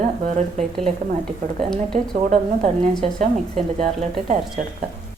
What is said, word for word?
വേറൊരു പ്ലേറ്റിലേക്ക് മാറ്റി കൊടുക്കുക. എന്നിട്ട് ചൂടൊന്ന് തണിഞ്ഞതിന് ശേഷം മിക്സിൻ്റെ ജാറിലിട്ടിട്ട് അരച്ചെടുക്കുക.